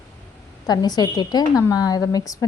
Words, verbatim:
தண்ணி சேர்த்துட்டு நம்ம இதை மிக்ஸ் பண்ணி